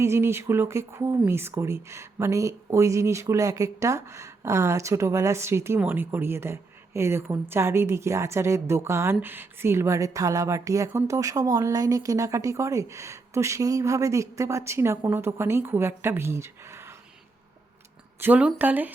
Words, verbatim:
এই জিনিসগুলোকে খুব মিস করি, মানে ওই জিনিসগুলো এক একটা ছোটোবেলার স্মৃতি মনে করিয়ে দেয়। এই দেখুন চারিদিকে আচারের দোকান, সিলভারের থালা বাটি, এখন তো সব অনলাইনে কেনাকাটি করে, তো সেইভাবে দেখতে পাচ্ছি না কোনো দোকানেই খুব একটা ভিড়। চলুন তাহলে